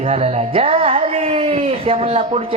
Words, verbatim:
झालेला. जय हरी. त्या म्हणला पुढच्या